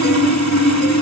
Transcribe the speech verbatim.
(no speech)